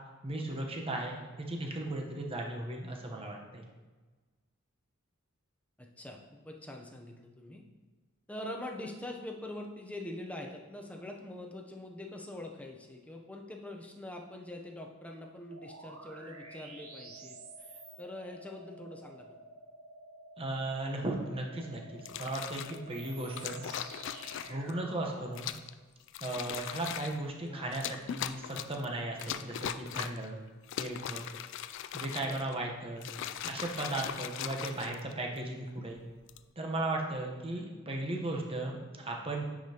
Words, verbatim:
मी सुरक्षित आहे याची देखील कुठेतरी जाणीव होईल असं मला वाटतंय. अच्छा, खूपच छान सांगितलं तुम्ही. तर मग डिस्चार्ज पेपरवरती जे लिहिलेलं आहे, त्यातलं सगळ्यात महत्त्वाचे मुद्दे कसं ओळखायचे? किंवा कोणते प्रश्न आपण जे आहे ते डॉक्टरांना पण डिस्चार्जच्या वेळेला विचारले पाहिजेत? तर अ, ह्याच्याबद्दल थोडं सांगा ना? अ, न नक्कीच, नक्कीच. मला वाटतंय की पहिली गोष्ट रुग्ण जो असतो ना, अ, ह्याला काही गोष्टी खाण्यासाठी सक्त मनाई असते. जसं की थंड, तेलकट, जे काय म्हणा वायतळ असे पदार्थ किंवा जे बाहेरचं पॅकेजिंग फूड आहे. तर मला वाटतं की पहिली गोष्ट आपण